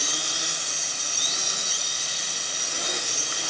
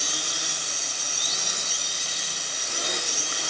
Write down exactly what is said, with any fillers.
(no speech)